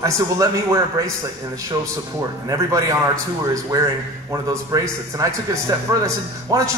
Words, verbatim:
I said, well, let me wear a bracelet in a show of support. And everybody on our tour is wearing one of those bracelets. And I took it a step further. I said, why don't you